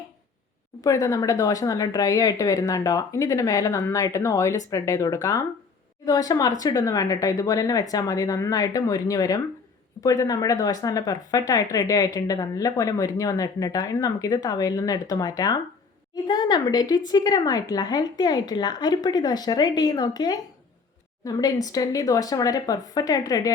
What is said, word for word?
ഇപ്പോഴത്തെ നമ്മുടെ ദോശ നല്ല ഡ്രൈ ആയിട്ട് വരുന്നുണ്ടോ? ഇനി ഇതിൻ്റെ മേലെ നന്നായിട്ടൊന്ന് ഓയിൽ സ്പ്രെഡ് ചെയ്ത് കൊടുക്കാം. ഈ ദോശ മറിച്ചിട്ടൊന്നും വേണ്ട കേട്ടോ, ഇതുപോലെ തന്നെ വെച്ചാൽ മതി, നന്നായിട്ട് മൊരിഞ്ഞ് വരും. ഇപ്പോഴത്തെ നമ്മുടെ ദോശ നല്ല പെർഫെക്റ്റ് ആയിട്ട് റെഡി ആയിട്ടുണ്ട്, നല്ല പോലെ മൊരിഞ്ഞ് വന്നിട്ടുണ്ട് കേട്ടോ. ഇനി നമുക്കിത് തവയിൽ നിന്ന് എടുത്തു മാറ്റാം. ഇതാ നമ്മുടെ രുചികരമായിട്ടുള്ള ഹെൽത്തി ആയിട്ടുള്ള അരിപ്പൊടി ദോശ റെഡി. നോക്കിയേ, നമ്മുടെ ഇൻസ്റ്റൻ്റ്ലി ദോശ വളരെ പെർഫെക്റ്റ് ആയിട്ട് റെഡി